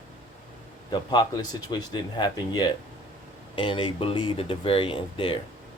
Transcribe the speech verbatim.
the apocalypse situation didn't happen yet, and they believe that the variant is there.